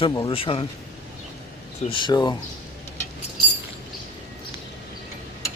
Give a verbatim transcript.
simple. I'm just trying to show